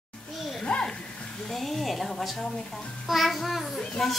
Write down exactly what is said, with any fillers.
เล่แล้วเขาว่าชอบไหมคะว่าชอบ